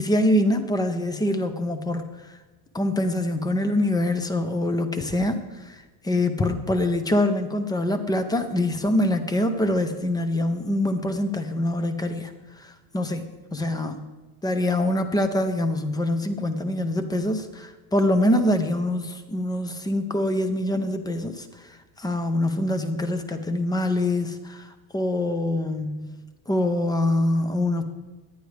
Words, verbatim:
si divina, por así decirlo, como por compensación con el universo o lo que sea, eh, por, por el hecho de haberme encontrado la plata, listo, me la quedo, pero destinaría un, un buen porcentaje a una obra de caridad. No sé, o sea, daría una plata, digamos, fueron cincuenta millones de pesos, por lo menos daría unos, unos cinco o diez millones de pesos a una fundación que rescate animales o, o a, a una